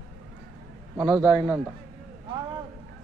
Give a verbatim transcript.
Manoj తాగిండంట.